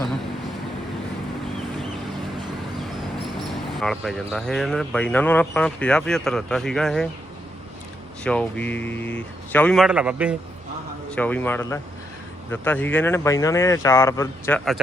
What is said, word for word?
ਨਾਲ ਪੈ ਜਾਂਦਾ ਇਹ ਇਹਨਾਂ ਬਾਈ ਇਹਨਾਂ ਨੂੰ ਆਪਾਂ ਪੰਜਾਹ ਪਝੱਤਰ ਦਿੱਤਾ ਸੀਗਾ। ਇਹ ਚੌਵੀ ਚੌਵੀ ਮਾਡਲ ਆ ਬਾਬੇ, ਇਹ ਚੌਵੀ ਮਾਡਲ ਆ ਦਿੱਤਾ ਸੀਗਾ ਇਹਨਾਂ ਨੇ ਬਾਈ ਇਹਨਾਂ ਨੇ ਚਾਰ